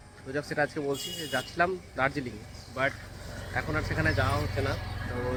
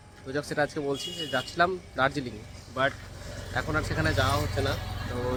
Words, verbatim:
তো যাক সেটা আজকে বলছি যে যাচ্ছিলাম দার্জিলিং, বাট এখন আর সেখানে যাওয়া হচ্ছে না। তো